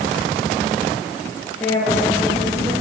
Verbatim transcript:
Eh,